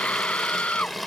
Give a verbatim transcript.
(no speech)